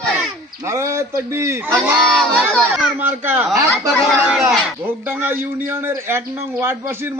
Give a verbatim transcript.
নারায়ে তাকবীর, আল্লাহু আকবার। মার্কা ভোগডাঙ্গা ইউনিয়নের এক নং ওয়ার্ডবাসীর